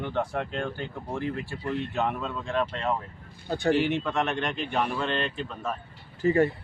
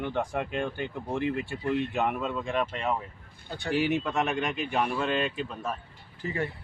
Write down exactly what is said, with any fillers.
ਦੱਸਿਆ ਕਿ ਉੱਥੇ ਇੱਕ ਬੋਰੀ ਵਿੱਚ ਕੋਈ ਜਾਨਵਰ ਵਗੈਰਾ ਪਿਆ ਹੋਇਆ। ਅੱਛਾ, ਇਹ ਨਹੀਂ ਪਤਾ ਲੱਗ ਰਿਹਾ ਕਿ ਜਾਨਵਰ ਹੈ ਕਿ ਬੰਦਾ ਹੈ। ਠੀਕ ਹੈ ਜੀ।